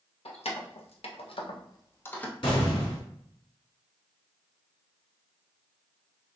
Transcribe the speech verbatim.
(no speech)